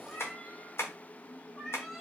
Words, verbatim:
(no speech)